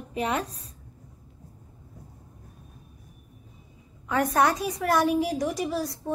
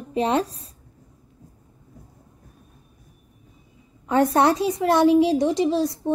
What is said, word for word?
प्याज और साथ ही इसमें डालेंगे दो टेबलस्पून